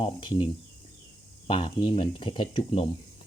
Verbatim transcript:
รอบทีหนึ่งปากนี้เหมือนคล้ายๆจุกนม